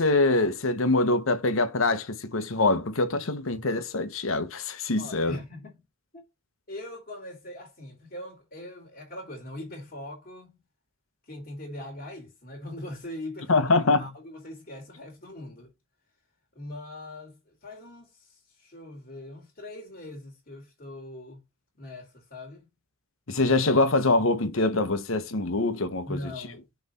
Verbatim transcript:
você, você demorou para pegar prática assim, com esse hobby? Porque eu tô achando bem interessante, Thiago, pra ser Olha, sincero. eu comecei assim, porque é, um- eu- é aquela coisa, né? O hiperfoco, quem tem T D A H é isso, né? Quando você hiperfoca em algo, você esquece o resto do mundo. Mas faz uns, deixa eu ver, uns três meses que eu estou nessa, sabe? E você já chegou a fazer uma roupa inteira para você, assim, um look, alguma coisa do tipo? Não,